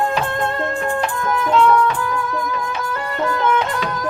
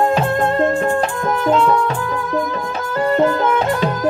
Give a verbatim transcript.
(no speech)